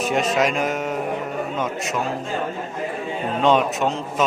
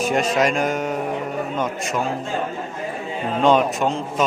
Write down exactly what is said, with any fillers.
chia sai nó nọt trong nọt trong to